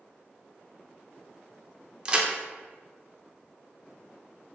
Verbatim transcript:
(no speech)